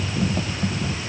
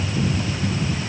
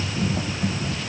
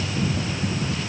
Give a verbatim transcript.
(no speech)